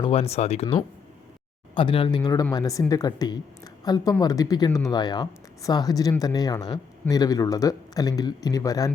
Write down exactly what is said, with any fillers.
കാണുവാൻ സാധിക്കുന്നു. അതിനാൽ നിങ്ങളുടെ മനസ്സിൻ്റെ കട്ടി അല്പം വർദ്ധിപ്പിക്കേണ്ടുന്നതായ സാഹചര്യം തന്നെയാണ് നിലവിലുള്ളത്, അല്ലെങ്കിൽ ഇനി വരാൻ